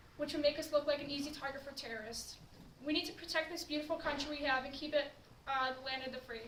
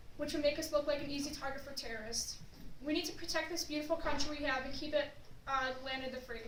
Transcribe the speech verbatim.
which will make us look like an easy target for terrorists. We need to protect this beautiful country we have and keep it uh, the land of the free.